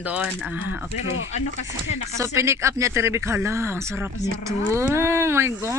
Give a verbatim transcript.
Doon, ah, okay. Pero ano kasi siya, nakaser- so, pinick up niya, Tiribik. Hala, ang sarap nito. Oh my God.